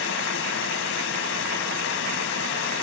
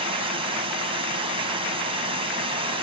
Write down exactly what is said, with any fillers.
(no speech)